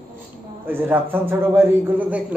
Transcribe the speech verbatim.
ওই যে রাফসান ছোট ভাই এগুলো দেখলে